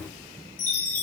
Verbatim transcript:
(no speech)